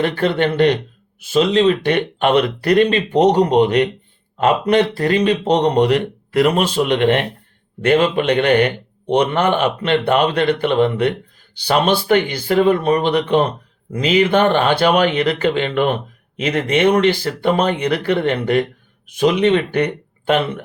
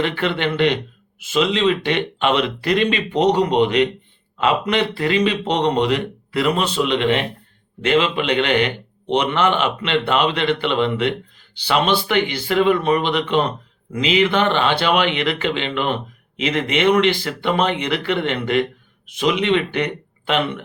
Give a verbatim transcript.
இருக்கிறது என்று சொல்லிவிட்டு அவர் திரும்பி போகும்போது, அப்னர் திரும்பி போகும்போது, திரும்ப சொல்லுகிறேன் தேவ பிள்ளைகளே, ஒரு நாள் அப்னர் தாவீதிடத்துல வந்து சமஸ்த இஸ்ரவேல் முழுவதுக்கும் நீர்தான் ராஜாவாய் இருக்க வேண்டும், இது தேவனுடைய சித்தமாய் இருக்கிறது என்று சொல்லிவிட்டு தன்